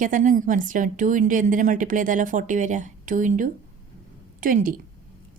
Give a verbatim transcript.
തന്നെ നിങ്ങൾക്ക് മനസ്സിലാവും. ടു ഇൻറ്റു എന്തിനെ മൾട്ടിപ്ലൈ ചെയ്താലോ ഫോർട്ടി വരിക? Two into twenty.